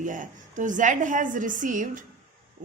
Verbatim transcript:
है। तो Z has received